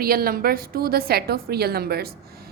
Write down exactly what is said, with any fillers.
real numbers to the set of real numbers.